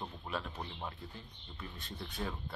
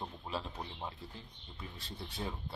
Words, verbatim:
που πουλάνε πολύ marketing, οι οποίοι μισοί δεν ξέρουν